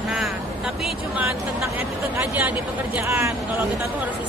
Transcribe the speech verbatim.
Nah, tapi cuma tentang attitude aja di pekerjaan. Kalau kita tuh harus